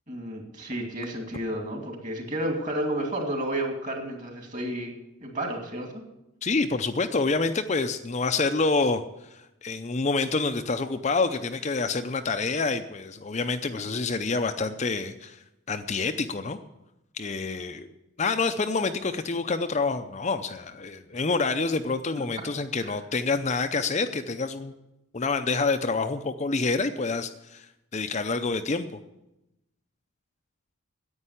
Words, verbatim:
Mm, sí, tiene sentido, ¿no? Porque si quiero buscar algo mejor, no lo voy a buscar mientras estoy en paro, ¿cierto? Sí, por supuesto, obviamente, pues no hacerlo en un momento en donde estás ocupado, que tienes que hacer una tarea y pues obviamente pues eso sí sería bastante antiético, ¿no? Que, ah, no, espera un momentico que estoy buscando trabajo. No, o sea, eh, en horarios de pronto, en momentos en que no tengas nada que hacer, que tengas un- una bandeja de trabajo un poco ligera y puedas dedicarle algo de tiempo.